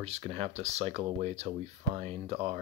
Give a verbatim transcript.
We're just going to have to cycle away till we find our